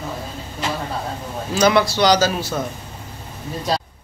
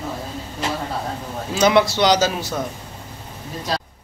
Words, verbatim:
नमक स्वाद अनुसार।